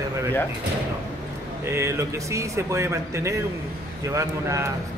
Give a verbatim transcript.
revertir, ¿no? Eh, lo que sí se puede mantener, un, llevar una